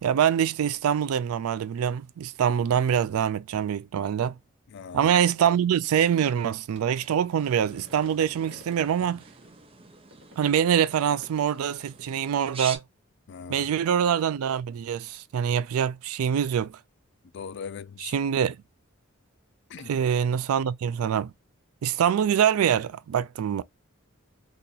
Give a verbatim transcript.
Ya ben de işte İstanbul'dayım normalde biliyorum. İstanbul'dan biraz devam edeceğim büyük ihtimalle. Ama ya Ha. İstanbul'da sevmiyorum aslında. İşte o konu biraz. İstanbul'da yaşamak istemiyorum ama hani benim de referansım orada, seçeneğim orada. Ha. Mecbur oralardan devam edeceğiz. Yani yapacak bir şeyimiz yok. Doğru, evet. Şimdi e, nasıl anlatayım sana? İstanbul güzel bir yer baktım mı?